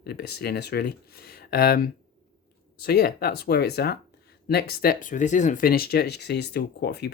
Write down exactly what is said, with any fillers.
a bit of silliness really. Um, so yeah, that's where it's at. Next steps with this isn't finished yet. As you can see, there's still quite a few